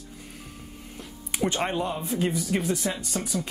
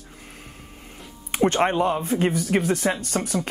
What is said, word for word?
which I love, gives gives the sense some some